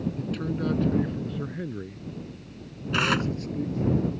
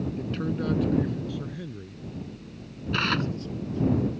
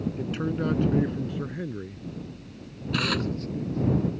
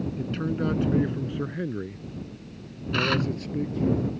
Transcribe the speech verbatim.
It turned out to be from Sir Henry, as it speaks.